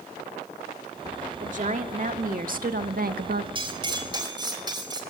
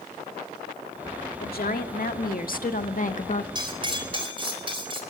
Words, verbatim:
A giant mountaineer stood on the bank above.